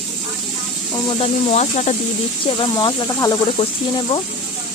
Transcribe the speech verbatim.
ওর মধ্যে আমি মশলাটা দিয়ে দিচ্ছি। এবার মশলাটা ভালো করে কষিয়ে নেব।